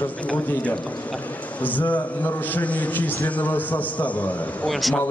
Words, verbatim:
Увидят за нарушение численного состава.